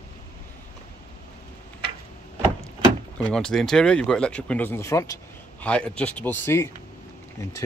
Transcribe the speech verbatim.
Coming on to the interior, you've got electric windows in the front, height adjustable seat, interior